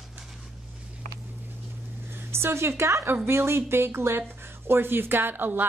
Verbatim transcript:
So if you've got a really big lip, or if you've got a lot